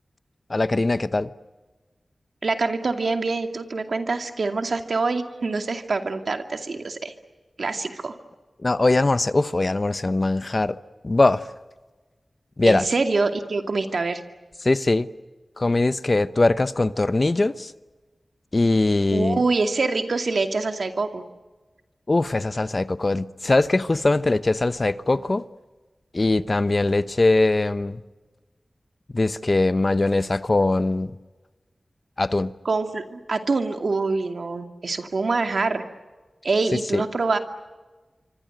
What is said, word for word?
Hola Karina, ¿qué tal? Hola Carlitos, bien, bien. ¿Y tú qué me cuentas? ¿Qué almorzaste hoy? No sé, es para preguntarte así, no sé, clásico. No, hoy almorcé, uf, hoy almorcé un manjar, buff, ¿En vieras. serio? ¿Y qué comiste? A ver. Sí, sí, comí que tuercas con tornillos y, Uy, ese rico si le echas salsa de coco. uf, esa salsa de coco. ¿Sabes que justamente le eché salsa de coco y también le eché, mm, dizque mayonesa con atún? Con fl- atún. Uy, no, eso fue un manjar. Ey, Sí, ¿y tú no has sí. probado?